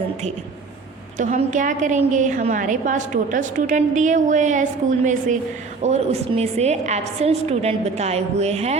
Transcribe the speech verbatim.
थे। तो हम क्या करेंगे, हमारे पास टोटल स्टूडेंट दिए हुए हैं स्कूल में से और उसमें से एब्सेंट स्टूडेंट बताए हुए हैं